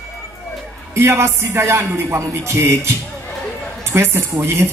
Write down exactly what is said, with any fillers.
iyo abasida yandurigwa mu mikeke twese twoye